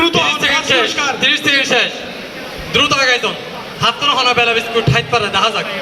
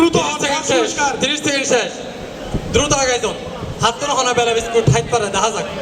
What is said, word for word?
তিরিশ সেকেন্ড শেষ, দ্রুত আগাইছ হাত তো বেলা বিস্কুট হাইত পারে দেখা যাক।